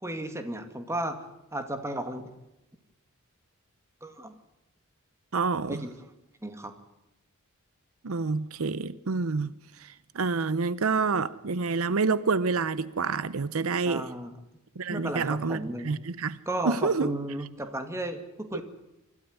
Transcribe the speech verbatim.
คุยเสร็จเนี่ยผมก็อาจจะไปออกกำลังกายก็อ๋อไปกินข้าวอย่างนี้ครับโอเคอืมเอองั้นก็ยังไงแล้วไม่รบกวนเวลาดีกว่าเดี๋ยวจะได้อ่าเวลาไม่เป็นไรในการออกกำลังครับผมกายนะคะ ก็ขอบคุณกับการที่ได้พูดคุย